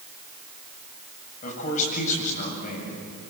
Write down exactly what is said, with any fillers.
Of course, peace was not made.